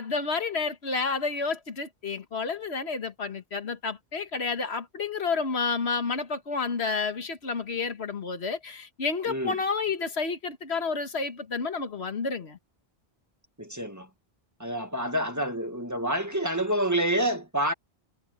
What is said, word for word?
அந்த மாரி நேரத்துல அத யோசிச்சுட்டு, என் குழந்தை தானே இத பண்ணுச்சு. அந்த தப்பே கிடையாது. அப்படிங்கிற ஒரு ம ம மனப்பக்குவம் அந்த விஷயத்துல நமக்கு ஏற்படும்போது, எங்க ம். போனாலும் இத சகிக்கிறதுக்கான ஒரு சகிப்புத்தன்மை நமக்கு வந்துருங்க. நிச்சயமா. அது அப்ப அதான் அதான் இந்த வாழ்க்கை அனுபவங்களையே பா